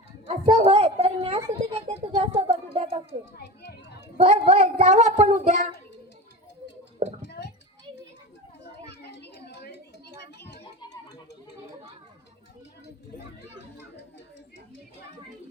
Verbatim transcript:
असं होय, तर मी असते काय ते तुझ्या सोबत उद्या करते. बर बर, जाऊ आपण उद्या.